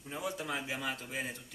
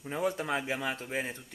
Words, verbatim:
Una volta amalgamato bene tutti